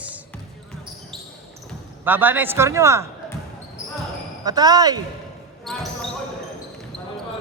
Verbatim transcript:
Baba na score nyo ah. Patay!